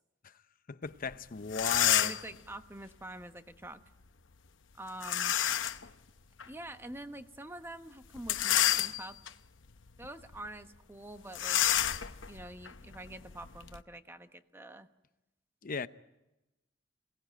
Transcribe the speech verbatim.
That's wild. And it's like Optimus Prime is like a truck. Um, yeah, and then like some of them have come with matching cups. Those aren't as cool, but like, you know, you, if I get the popcorn bucket, I gotta get the yeah